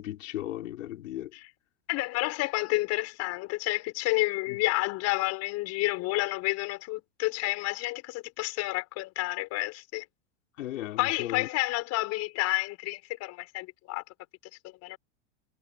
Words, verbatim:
piccioni, per dire. Eh beh, però sai quanto è interessante, cioè i piccioni viaggiano, vanno in giro, volano, vedono tutto, cioè immaginati cosa ti possono raccontare questi. Eh, Poi, anche... poi se è una tua abilità intrinseca, ormai sei abituato, capito? Secondo me non